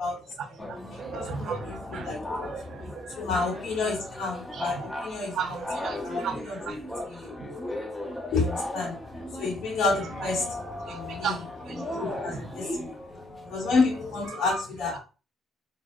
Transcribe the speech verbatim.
about this happening. So how do you feel like it? So my opinion is count, my opinion is counted, my opinion is important. You understand? So it brings out the best in me, in you as a person. Because when people want to ask you that